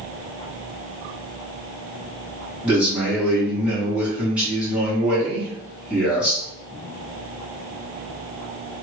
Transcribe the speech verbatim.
Does my lady know with whom she is going away? He asked.